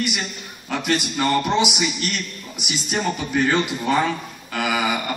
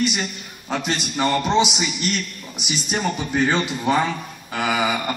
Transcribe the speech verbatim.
ответить на вопросы, и система подберет вам